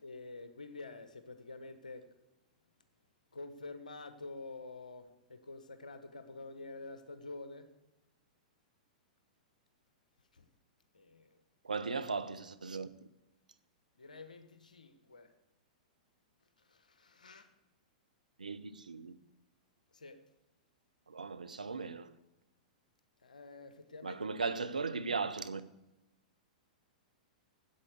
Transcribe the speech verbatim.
e quindi è, si è praticamente confermato e consacrato capocannoniere della stagione. Quanti ne ha fatti questa stagione? Direi venticinque. venticinque? Sì. Madonna, pensavo meno. Eh, effettivamente... Ma come calciatore ti piace? Come...